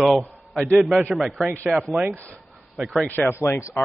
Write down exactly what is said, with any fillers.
So I did measure my crankshaft lengths. My crankshaft lengths are